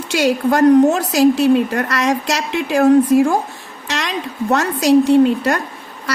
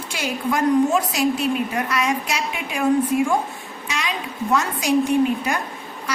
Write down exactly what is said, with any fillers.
take one more centimeter. I have kept it on zero and one centimeter.